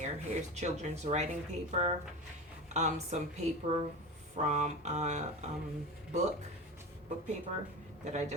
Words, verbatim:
Here's children's writing paper, um, some paper from a um, book, book paper that I just